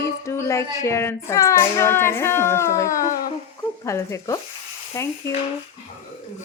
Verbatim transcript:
Please do like share and subscribe our channel. তোমরা সবাই খুব খুব খুব ভালো থেকো। Thank you.